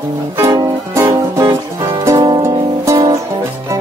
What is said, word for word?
(no speech)